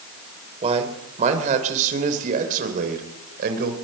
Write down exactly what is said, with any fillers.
Why, mine hatch as soon as the eggs are laid, and go